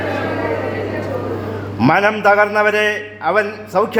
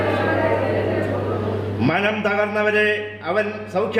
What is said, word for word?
മനം തകർന്നവരെ അവൻ സൗഖ്യം